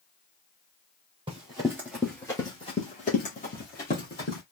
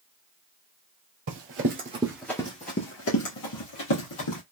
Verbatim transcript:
(no speech)